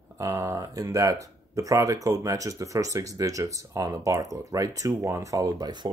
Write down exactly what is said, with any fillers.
uh, in that the product code matches the first six digits on the barcode, right? two one followed by four